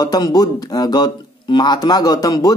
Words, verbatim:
Gautam Buddha Mahatma Gautam Buddha